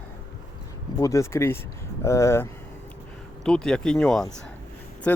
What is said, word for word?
буде скрізь. Тут який нюанс.